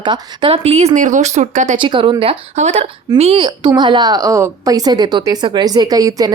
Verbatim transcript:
का, त्याला प्लीज निर्दोष सुटका त्याची करून द्या. हवं तर मी तुम्हाला पैसे देतो, ते सगळे जे काही त्याने